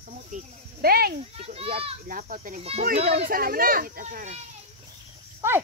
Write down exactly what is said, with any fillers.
Kamuti. Beng! Lapaw tanig bako. Uy, daw isa naman na. Ay!